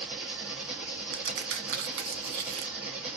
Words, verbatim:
(no speech)